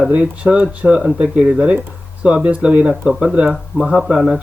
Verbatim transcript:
ಆದರೆ ಛ ಛ ಅಂತ ಕೇಳಿದರೆ ಸೊ ಆಬ್ವಿಯಸ್ಲಿ ಏನಾಗ್ತವಪ್ಪ ಅಂದ್ರೆ ಮಹಾಪ್ರಾಣ